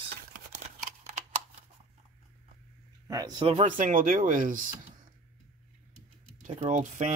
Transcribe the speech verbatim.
Alright, so the first thing we'll do is take our old fan